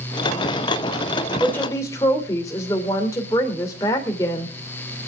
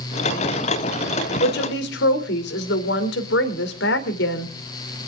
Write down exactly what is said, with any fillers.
Which of these trophies is the one to bring this back again?